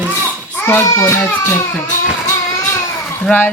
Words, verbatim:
It's called bonnet pepper. Dry